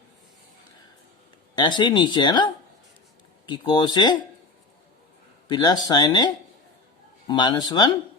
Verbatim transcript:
ऐसे ही नीचे है ना कि cos a plus sin a minus one